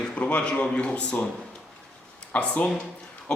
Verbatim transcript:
впроваджував його в сон. А сон